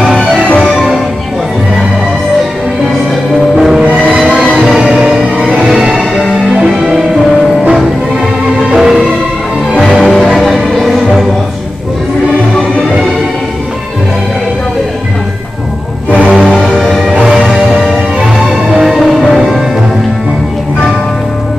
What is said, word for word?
(no speech)